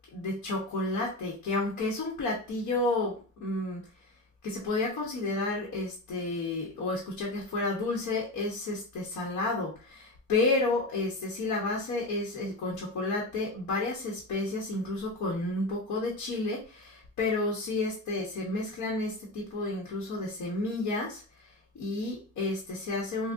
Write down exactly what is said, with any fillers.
de chocolate, que aunque es un platillo mmm, que se podría considerar este o escuchar que fuera dulce, es este salado. Pero este sí, la base es, es con chocolate, varias especias, incluso con un poco de chile, pero sí este, se mezclan este tipo de incluso de semillas y este, se hace un